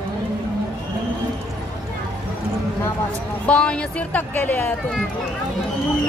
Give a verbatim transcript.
बाएं सिर तक के ले आया तुम।